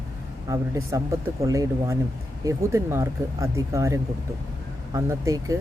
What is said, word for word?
അവരുടെ സമ്പത്ത് കൊള്ളയിടുവാനും യഹൂദന്മാർക്ക് അധികാരം കൊടുത്തു. അന്നത്തേക്ക്